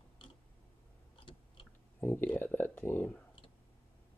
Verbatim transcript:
I think he had that team.